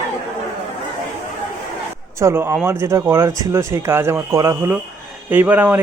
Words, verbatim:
চলো, আমার যেটা করার ছিল সেই কাজ আমার করা হলো। এইবার আমার